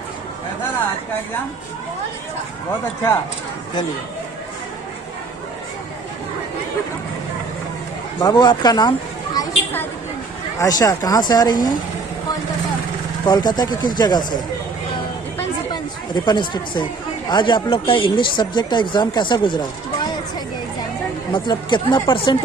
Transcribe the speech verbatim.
कैसा रहा आज का एग्जाम? बहुत अच्छा। चलिए बाबू, आपका नाम? आयशा। कहाँ से आ रही हैं? कोलकाता। कोलकाता की किस जगह से? रिपन स्ट्रीट से। आज आप लोग का इंग्लिश सब्जेक्ट का एग्जाम कैसा गुजरा? बहुत अच्छा गया एग्जाम। मतलब कितना परसेंट